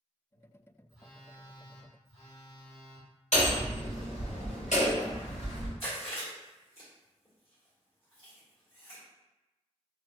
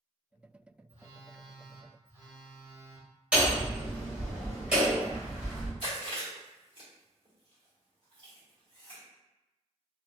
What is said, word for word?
(no speech)